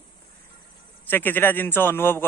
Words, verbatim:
से किछिटा जिंस अनुभव